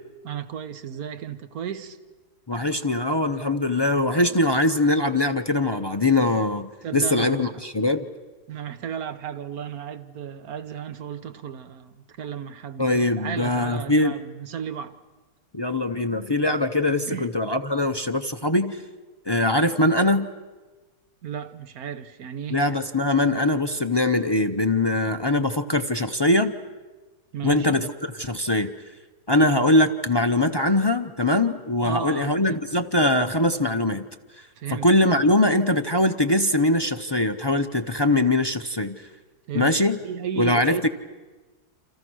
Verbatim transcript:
انا كويس، ازيك انت؟ كويس. وحشني اه الحمد لله وحشني وعايز نلعب لعبة كده مع بعضينا. تصدق لسه لعبها مع انا الشباب. انا محتاج العب حاجه والله. انا قاعد قاعد زهقان فقلت ادخل اتكلم مع حد. طيب تعالى آه، تعالى في نلعب نسلي بعض. يلا بينا في لعبة كده لسه كنت بلعبها انا والشباب صحابي. آه، عارف من انا؟ لا مش عارف يعني ايه. لعبة اسمها من انا. بص بنعمل ايه بن آه، انا بفكر في شخصية وانت ماشي. بتفكر في شخصية. انا هقول لك معلومات عنها تمام، اه وهقول ايه اه هقول لك فهمت. بالظبط آه، خمس معلومات. فهمت فكل معلومة انت بتحاول تجس مين الشخصية، تحاول تخمن مين الشخصية. فهمت. ماشي. اي ولو اي عرفت اي